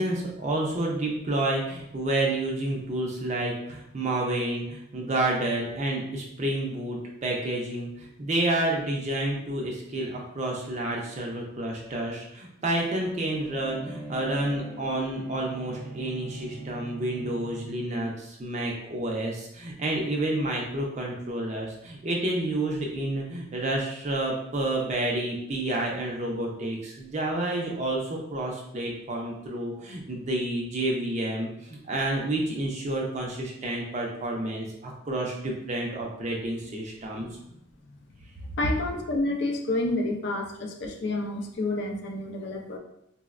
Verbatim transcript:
Also deploy well using tools like Maven, Garden, and Spring Boot packaging. They are designed to scale across large server clusters. Python can run, uh, run on almost any system: Windows, Linux, Mac O S, and even microcontrollers. It is used in Raspberry Pi and robotics. Java is also cross platform through the J V M, and which ensure consistent performance across different operating systems. Python's community is growing very fast, especially among students and new developers.